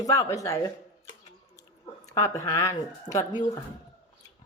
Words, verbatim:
เฝ้าไปใส่เฝ้าไปหายอดวิวค่ะ